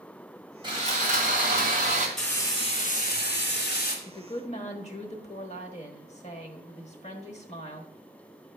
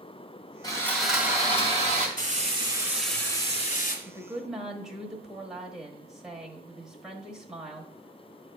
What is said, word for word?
The good man drew the poor lad in, saying, with his friendly smile,